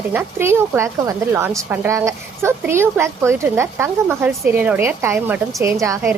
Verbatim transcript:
அப்படின்னா த்ரீ ஓ கிளாக்கு வந்து லான்ச் பண்ணுறாங்க. ஸோ த்ரீ ஓ கிளாக் போயிட்டு இருந்தால் தங்க மகள் சீரியலுடைய டைம் மட்டும் சேஞ்ச் ஆக